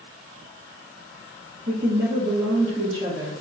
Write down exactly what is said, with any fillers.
We can never belong to each other.